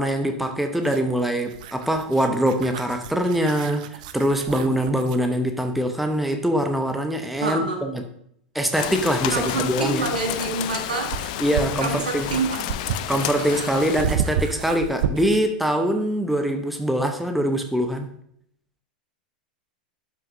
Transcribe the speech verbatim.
yang dipakai itu dari mulai apa wardrobe-nya karakternya, terus bangunan-bangunan yang ditampilkannya itu warna-warnanya enak uh-huh. banget, estetik lah bisa kita bilang ya. Iya, comforting, comforting sekali dan estetik sekali kak. Di tahun dua ribu sebelas lah, dua ribu sepuluhan.